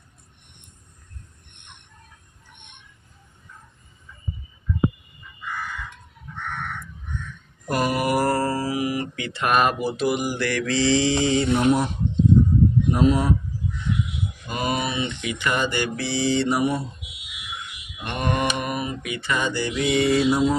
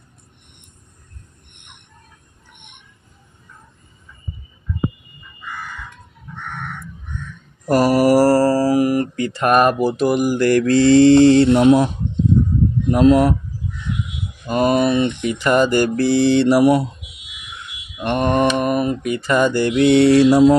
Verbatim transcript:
ओम पिता बोतल देवी नमः नमः। ओम पिता देवी नमः। ओम पिता देवी नमः।